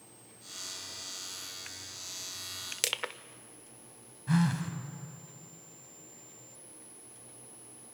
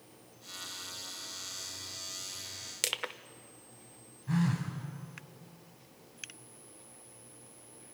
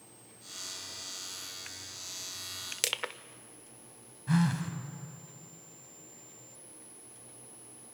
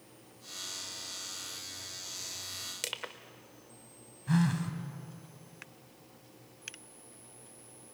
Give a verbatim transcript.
(no speech)